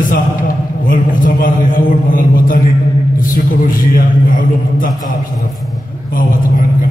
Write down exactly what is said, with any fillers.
وهو المؤتمر لأول مرة الوطني للسيكولوجيا وعلوم الطاقة بشرف، وهو طبعا